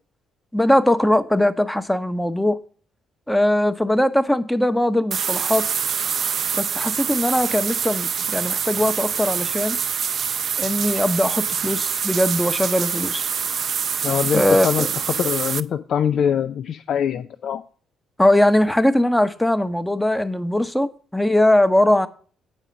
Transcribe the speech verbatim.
بدأت أقرأ، بدأت أبحث عن الموضوع، آآ، فبدأت أفهم كده بعض المصطلحات، بس حسيت إن أنا كان لسه م يعني محتاج وقت أكتر علشان إني أبدأ أحط فلوس بجد وأشغّل الفلوس. لو اللي أنت آآ فعلا عشان خاطر إن أنت تتعامل ب- بفلوس حقيقية أنت فاهم. آه، يعني من الحاجات اللي أنا عرفتها عن الموضوع ده إن البورصة هي عبارة عن